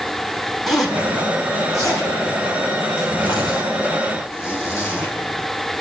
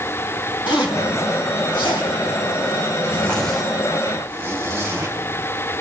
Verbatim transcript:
(no speech)